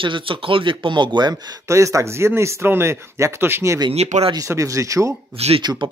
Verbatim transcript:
że cokolwiek pomogłem, to jest tak, z jednej strony, jak ktoś nie wie, nie poradzi sobie w życiu, w życiu po